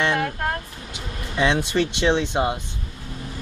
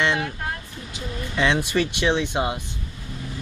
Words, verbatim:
and, and sweet chili sauce.